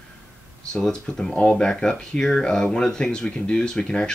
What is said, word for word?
So let's put them all back up here. Uh, one of the things we can do is we can actually